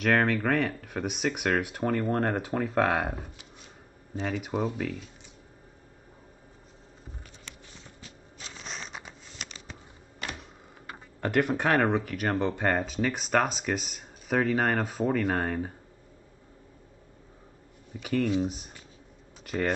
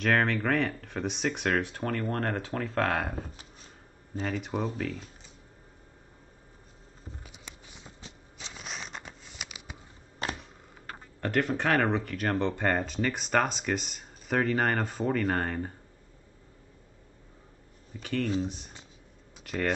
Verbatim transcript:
Jeremy Grant for the Sixers, twenty-one out of twenty-five. Natty twelve B. A different kind of rookie jumbo patch. Nick Stauskas, thirty-nine of forty-nine. The Kings. J S